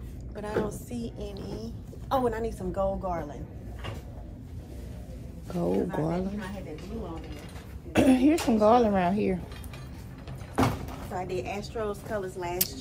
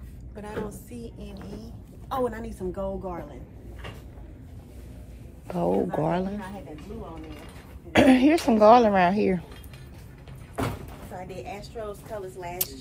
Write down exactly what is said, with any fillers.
but I don't see any. Oh, and I need some gold garland. Gold garland? I had that blue on there. Here's some garland around here. So I did Astro's colors last year.